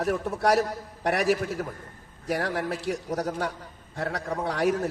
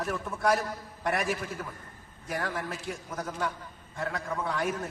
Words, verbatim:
അത് ഒട്ടുമുക്കാലും പരാജയപ്പെട്ടിട്ടുമുണ്ട്. ജനനന്മയ്ക്ക് ഉതകുന്ന ഭരണക്രമങ്ങളായിരുന്നില്ല